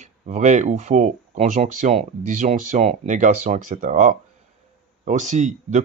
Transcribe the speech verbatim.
vrai ou faux, conjonction, disjonction, négation, et cetera. Aussi, de